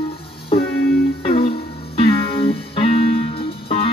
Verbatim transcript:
(no speech)